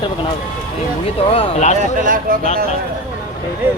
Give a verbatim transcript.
ಮುಗಿತು last last